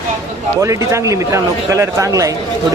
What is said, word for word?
Quality चांगली मित्रांनो, colour चांगला आहे.